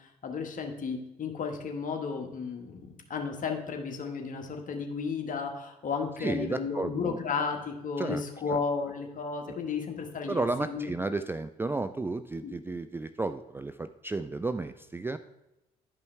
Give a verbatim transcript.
adolescenti in qualche modo, mhmm, hanno sempre bisogno di una sorta di guida o anche a Sì, livello d'accordo. burocratico, le Certo, cer scuole, le cose, quindi devi sempre stare lì Però a la mattina, seguire. ad esempio, no, tu ti ti ti ti ritrovi tra le faccende domestiche